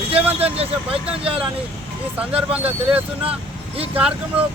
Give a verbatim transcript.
విజయవంతం చేసే ప్రయత్నం చేయాలని ఈ సందర్భంగా తెలియజేస్తున్నా. ఈ కార్యక్రమంలో